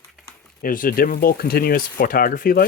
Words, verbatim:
There's a dimmable continuous photography light.